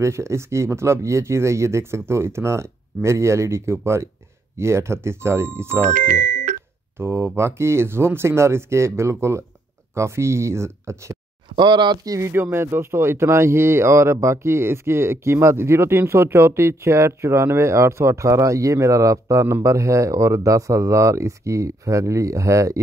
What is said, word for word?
इसकी मतलब ये चीज़ है, ये देख सकते हो इतना मेरी एलईडी के ऊपर ये अठतीस चालीस इस तरह आती है। तो बाकी जूम सिग्नल इसके बिल्कुल काफ़ी अच्छे। और आज की वीडियो में दोस्तों इतना ही, और बाकी इसकी कीमत जीरो तीन सौ चौंतीस छियासठ चौरानवे आठ सौ अठारह ये मेरा राब्ता नंबर है, और दस हज़ार इसकी फैमिली है।